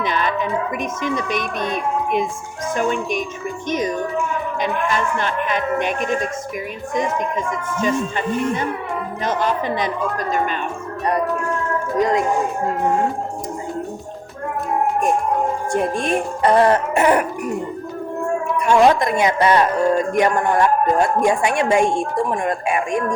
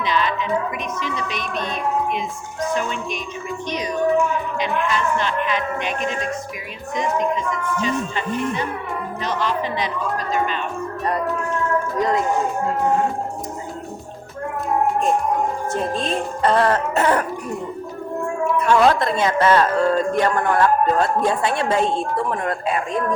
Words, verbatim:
that, and pretty soon the baby is so engaged with you and has not had negative experiences because it's just touching them, they'll often then open their mouth. Okay. Really good. Mm-hmm. Okay. Jadi uh, kalau ternyata uh, dia menolak dot, biasanya bayi itu menurut Erin